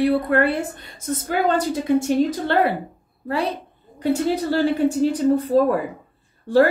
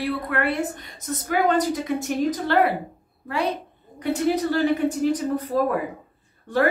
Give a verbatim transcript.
You Aquarius? So Spirit wants you to continue to learn, right? Continue to learn and continue to move forward. Learn